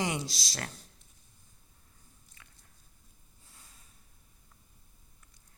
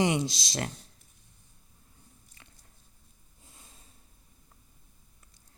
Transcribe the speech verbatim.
менше.